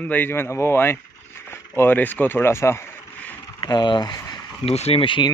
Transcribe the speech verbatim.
भाई जो है ना वो आए और इसको थोड़ा सा आ, दूसरी मशीन